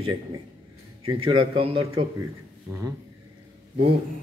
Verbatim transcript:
mi? Çünkü rakamlar çok büyük. Hı hı. Bu